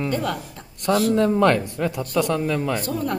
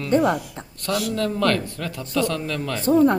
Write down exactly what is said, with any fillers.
ではあった、うん、さんねんまえですね、たったさんねんまえ。そうなん